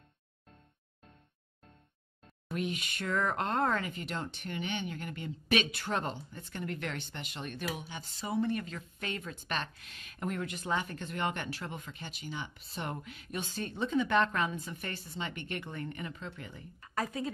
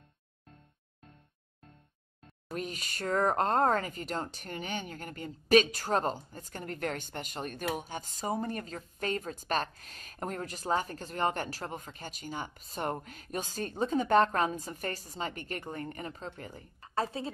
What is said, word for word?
We sure are, and if you don't tune in, you're going to be in big trouble. It's going to be very special. You'll have so many of your favorites back, and we were just laughing because we all got in trouble for catching up. So you'll see, look in the background, and some faces might be giggling inappropriately. I think it